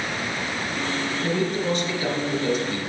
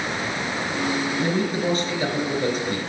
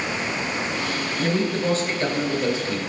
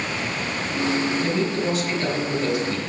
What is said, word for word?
Menurut Bukowski, karena kultur ini